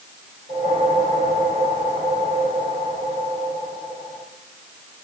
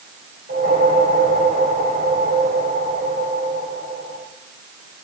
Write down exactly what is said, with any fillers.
(no speech)